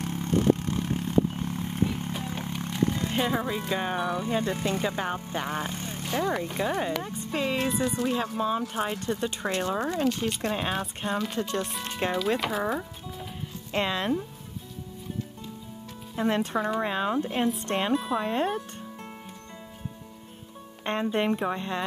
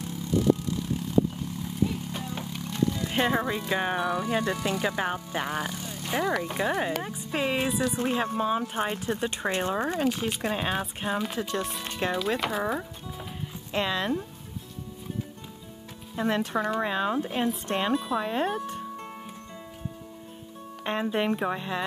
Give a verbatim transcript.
There we go. He had to think about that. Very good. Next phase is we have Mom tied to the trailer, and she's going to ask him to just go with her and and then turn around and stand quiet, and then go ahead